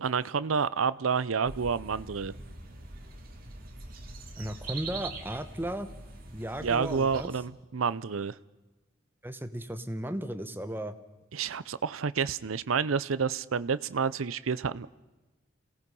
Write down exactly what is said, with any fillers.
Anaconda, Adler, Jaguar, Mandrill. Anaconda, Adler, Jaguar, Jaguar oder Mandrill. Ich weiß halt nicht, was ein Mandrill ist, aber... Ich hab's auch vergessen. Ich meine, dass wir das beim letzten Mal, als wir gespielt hatten,